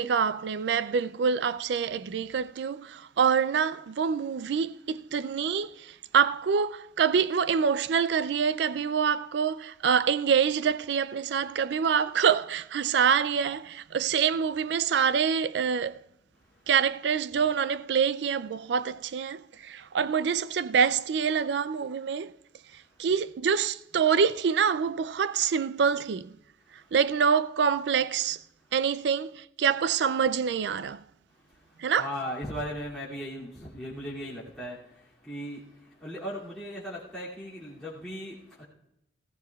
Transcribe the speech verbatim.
कहा आपने, मैं बिल्कुल आपसे एग्री करती हूँ। और ना वो मूवी इतनी आपको कभी वो इमोशनल कर रही है, कभी वो आपको एंगेज रख रही है अपने साथ, कभी वो आपको हंसा रही है। सेम मूवी में सारे कैरेक्टर्स जो उन्होंने प्ले किया बहुत अच्छे हैं। और मुझे सबसे बेस्ट ये लगा मूवी में कि जो स्टोरी थी ना वो बहुत सिंपल थी, लाइक नो कॉम्प्लेक्स एनीथिंग कि आपको समझ नहीं आ रहा है ना। हाँ, इस बारे में मैं भी यही ये मुझे भी यही लगता है कि और मुझे ऐसा लगता है कि जब भी